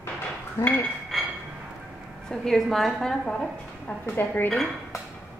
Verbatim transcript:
Alright, so here's my final product after decorating.